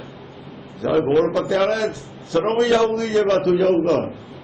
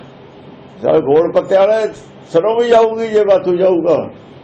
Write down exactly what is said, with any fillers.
ਗੋਲ ਪੱਤੇ ਵਾਲੇ ਸਰੋਂ ਵੀ ਜਾਊਗੀ ਜੇ ਬਾਥੂ ਜਾਊਗਾ।